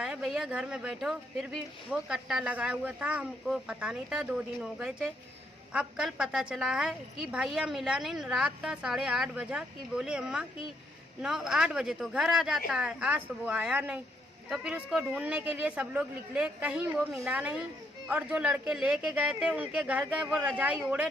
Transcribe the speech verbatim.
भैया घर में बैठो, फिर भी वो कट्टा लगाया हुआ था, हमको पता नहीं था, दो दिन हो गए थे। अब कल पता चला है कि भैया मिला नहीं, रात का साढ़े आठ बजा कि बोली अम्मा कि नौ आठ बजे तो घर आ जाता है, आज तो वो आया नहीं। तो फिर उसको ढूंढने के लिए सब लोग निकले, कहीं वो मिला नहीं। और जो लड़के लेके गए थे उनके घर गए, वो रजाई ओढ़े